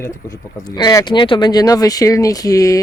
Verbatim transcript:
Tylko, że pokazuje. A jak nie, to będzie nowy silnik i